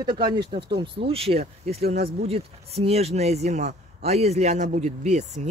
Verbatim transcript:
Это, конечно, в том случае, если у нас будет снежная зима. А если она будет без снега,